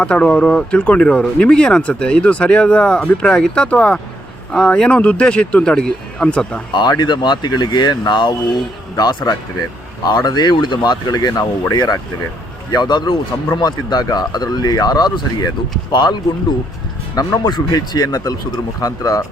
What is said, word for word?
ಮಾತಾಡುವವರು, ತಿಳ್ಕೊಂಡಿರೋರು. ನಿಮಗೇನು ಅನ್ಸುತ್ತೆ, ಇದು ಸರಿಯಾದ ಅಭಿಪ್ರಾಯ ಆಗಿತ್ತಾ ಅಥವಾ ಏನೋ ಒಂದು ಉದ್ದೇಶ ಇತ್ತು ಅಂತ ಅಡಿಗೆ ಅನ್ಸತ್ತಾ? ಆಡಿದ ಮಾತುಗಳಿಗೆ ನಾವು ದಾಸರಾಗ್ತೇವೆ, ಆಡದೇ ಉಳಿದ ಮಾತುಗಳಿಗೆ ನಾವು ಒಡೆಯರಾಗ್ತೇವೆ. ಯಾವುದಾದ್ರೂ ಸಂಭ್ರಮ ಅಂತಿದ್ದಾಗ ಅದರಲ್ಲಿ ಯಾರಾದರೂ ಸರಿಯೇ ಅದು ಪಾಲ್ಗೊಂಡು ನಮ್ಮ ನಮ್ಮ ಶುಭೇಚ್ಛೆಯನ್ನು ತಲುಪಿಸೋದ್ರ ಮುಖಾಂತರ